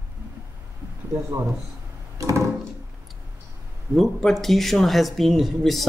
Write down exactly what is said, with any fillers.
Cadê as horas? Rook partition has been reset.